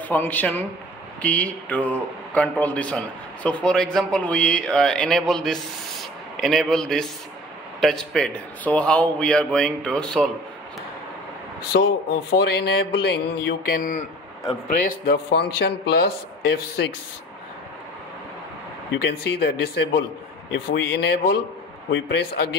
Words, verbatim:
function key to control this one. So for example, we uh, enable this enable this touchpad. So how we are going to solve? So uh, for enabling, you can uh, press the function plus F six. You can see the disable. If we enable, we press again